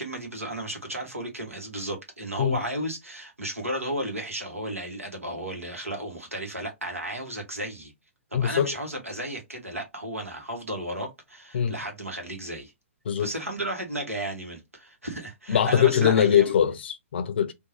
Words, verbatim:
الكلمه دي بز... انا مش كنتش عارف اقول الكلمه بالظبط، ان هو عاوز مش مجرد هو اللي وحش او هو اللي قليل الادب او هو اللي اخلاقه مختلفه، لا انا عاوزك زيي. طب انا مش بالظبط. عاوز ابقى زيك كده، لا هو انا هفضل وراك مم. لحد ما اخليك زيي. بس بالظبط. الحمد لله الواحد نجا يعني من ما انا اعتقدش ان مثلا انا جيت ايام خالص، ما اعتقدش.